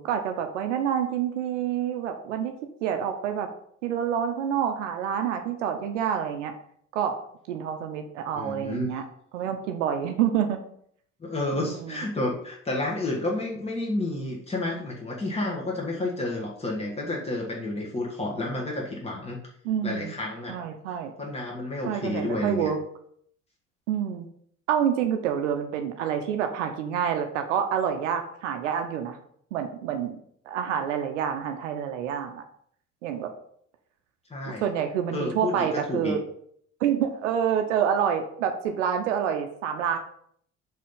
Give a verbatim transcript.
ก็อาจจะแบบไว้นาน ๆ กินที แบบวันที่ขี้เกียจออกไปแบบกินร้อน ๆ ข้างนอก หาร้าน หาที่จอดยาก ๆ อะไรอย่างเงี้ย ก็กิน Team Smith เอา อือะไรอย่างเงี้ย ม ก็ไม่ต้องกินบ่อย เออ อืม แต่แบบ แต่ร้านอื่นก็ไม่ ไม่ได้มี ใช่ไหม? หมายถึงว่าที่ห้างเราก็จะไม่ค่อยเจอหรอก ส่วนใหญ่ก็จะเจอกันอยู่ในฟูดคอร์ต แล้วมันก็จะผิดหวังอืม หลาย ๆ ครั้งใอชะ ่ เพราะน้ำมันไม่ๆ ใชโอ่ เคส่วนใหญ่ไดม้่วย ค่อยเวอะไรเงิี้ย ร์ก อืม เอาจริง ๆ ก๋วยเตี๋ยวเรือมันเป็นอะไรที่แบบหากินง่าย ล แต่ก็อร่อยยาก หายากอยู่นะ เหมือน เหมือนอาหารหลาย ๆ อย่าง อาหารไทยหลาย ๆ อย่างอะ อย่างแบบ ใช่ ส่วนใหญ่คือมัเออ นมีทั่วไป พูดอีกกแต็่คถูือ กอีก เออ เจออร่อยแบบ สิบ ร้าน เจออร่อย สาม ร้าน